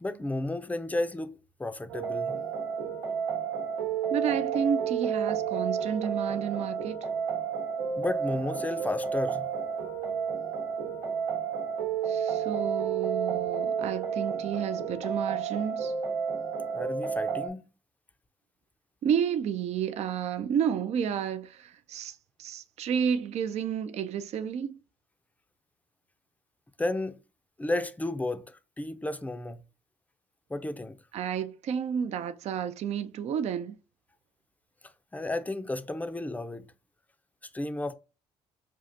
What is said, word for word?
But Momo franchise look profitable. But I think tea has constant demand in market. But Momo sell faster. So I think tea has better margins. Are we fighting? Maybe, um, no, we are s- straight gazing aggressively. Then let's do both. Tea plus Momo. What do you think? I think that's our ultimate duo then. And I think customer will love it. Stream of